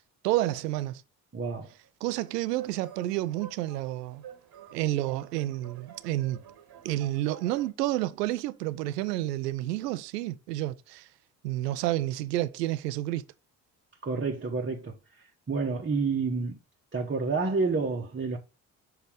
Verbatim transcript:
todas las semanas. Wow. Cosa que hoy veo que se ha perdido mucho en lo, en lo, en, en, en lo- no en todos los colegios, pero por ejemplo en el de mis hijos, sí, ellos no saben ni siquiera quién es Jesucristo. Correcto, correcto. Bueno, ¿y mm, te acordás de los, de los